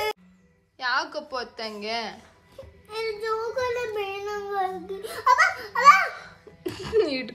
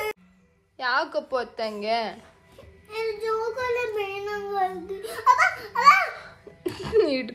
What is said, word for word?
ಯಾಕಪ್ಪ ತಂಗೆ ಜೋಕಾಲಿ ಬೇನಂಗ